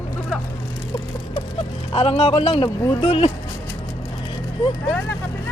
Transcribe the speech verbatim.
Arang ako lang, nabudol. Tara na, kapila.